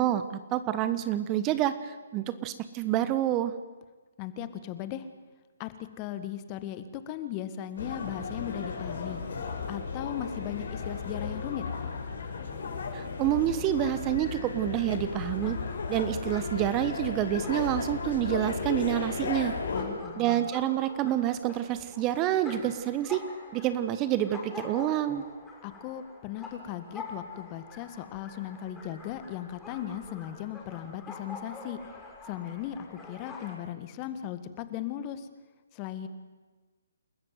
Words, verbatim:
atau peran Sunan Kalijaga untuk perspektif baru. Nanti aku coba deh. Artikel di Historia itu kan biasanya bahasanya mudah dipahami, atau masih banyak istilah sejarah yang rumit? Umumnya sih bahasanya cukup mudah ya dipahami, dan istilah sejarah itu juga biasanya langsung tuh dijelaskan di narasinya. Oh, Dan paham. cara mereka membahas kontroversi sejarah juga sering sih bikin pembaca jadi berpikir ulang. Aku pernah tuh kaget waktu baca soal Sunan Kalijaga yang katanya sengaja memperlambat Islamisasi. Selama ini aku kira penyebaran Islam selalu cepat dan mulus. Selain